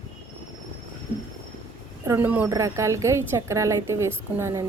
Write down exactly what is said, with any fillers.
రెండు మూడు రకాలుగా ఈ చక్రాలు అయితే వేసుకున్నానండి.